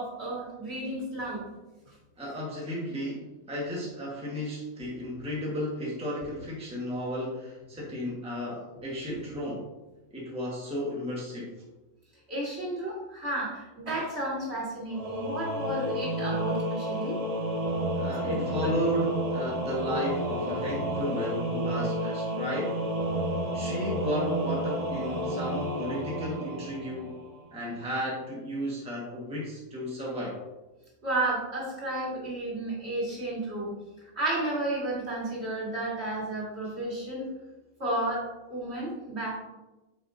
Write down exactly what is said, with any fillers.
of a reading slump. Uh, absolutely. I just uh, finished the incredible historical fiction novel set in uh, ancient Rome. It was so immersive. Ancient Rome? Huh, that sounds fascinating. What was it about specially? Uh, it followed uh, the life of a young woman who was a scribe. She got caught up in some political intrigue and had to use her wits to survive. Wow, a scribe in ancient Rome. I never even considered that as a profession for women back.